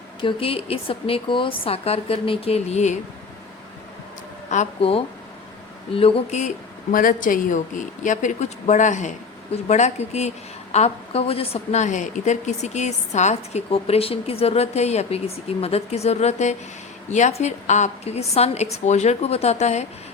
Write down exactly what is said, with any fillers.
क्योंकि इस सपने को साकार करने के लिए आपको लोगों की मदद चाहिए होगी या फिर कुछ बड़ा है, कुछ बड़ा, क्योंकि आपका वो जो सपना है इधर किसी के साथ के कोऑपरेशन की ज़रूरत है या फिर किसी की मदद की ज़रूरत है, या फिर आप, क्योंकि सन एक्सपोजर को बताता है